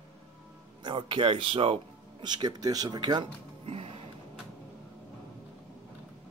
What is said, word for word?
Okay, so skip this if I can.